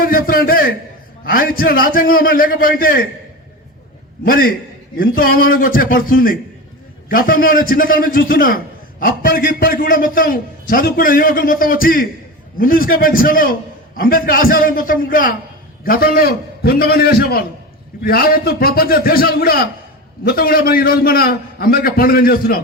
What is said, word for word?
చెప్తానంటే ఆయన ఇచ్చిన రాజ్యాంగం అమలు లేకపోయింటే మరి ఎంతో అవమానానికి వచ్చే పరిస్థితి ఉంది. గతంలో చిన్నతనం నుంచి చూస్తున్నా, అప్పటికి ఇప్పటికి కూడా మొత్తం చదువుకున్న యువకులు మొత్తం వచ్చి ముందు తీసుకుపోయే దిశలో అంబేద్కర్ ఆశయాలను మొత్తం కూడా గతంలో కొంతమంది చేసేవాళ్ళు. ఇప్పుడు యావత్తు ప్రపంచ దేశాలు కూడా మొత్తం కూడా మన ఈరోజు మన అంబేద్కర్ పండుగ చేస్తున్నాం.